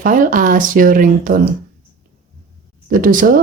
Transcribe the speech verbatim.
file as your ringtone. To do so,